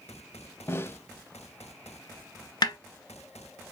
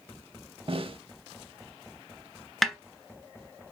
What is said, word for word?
(no speech)